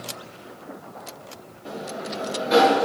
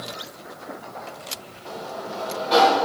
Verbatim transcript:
(no speech)